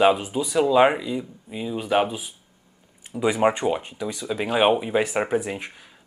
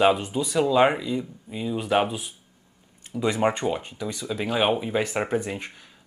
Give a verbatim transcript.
dados do celular e, e os dados do smartwatch. Então isso é bem legal e vai estar presente